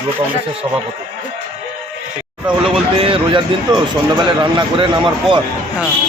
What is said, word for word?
যুব কংগ্রেসের সভাপতি। হলো বলতে রোজার দিন তো সন্ধ্যাবেলায় রান্না করে নামার পর